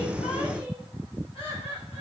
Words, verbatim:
(no speech)